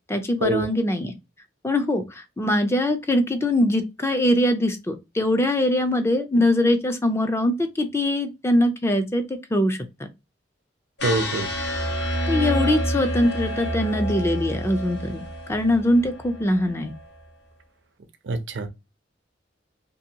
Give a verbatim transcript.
त्याची अरे वाह! परवानगी नाहीये. पण हो, माझ्या खिडकीतून जितका एरिया दिसतो, तेवढ्या एरियामध्ये नजरेच्या समोर राहून ते कितीही त्यांना खेळायचंय ते खेळू शकतात. हो, हो. तर एवढीच स्वतंत्रता त्यांना दिलेली आहे अजून तरी. कारण अजून ते खूप लहान आहेत. अच्छा.